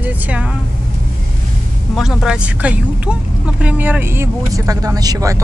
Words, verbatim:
Видите, можно брать каюту, например, и будете тогда ночевать.